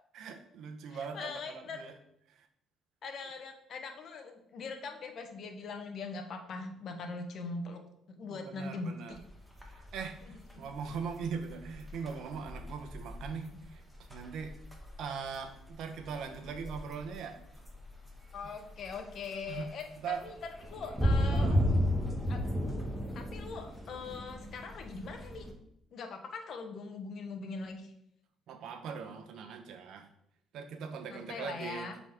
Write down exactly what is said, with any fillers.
Lucu banget Makanya, anak-anak dan dia. anak-anak anak lu direkam deh pas dia bilang dia nggak apa-apa bakar lu cium peluk buat nanti bukti. Benar-benar. Eh, ngomong-ngomong iya betul. Ini ngomong-ngomong anak gua mesti makan nih. Nanti uh, ntar kita lanjut lagi ngobrolnya ya. Oke oke. Eh tapi tapi lu uh, tapi lu uh, sekarang lagi di mana nih? Nggak apa-apa kan kalau gua ngubungin-ngubungin lagi? Apa-apa dong, tenang aja. Ntar kita kontak-kontak lagi. Ya.